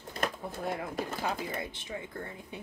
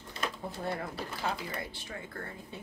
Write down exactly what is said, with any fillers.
Hopefully I don't get a copyright strike or anything.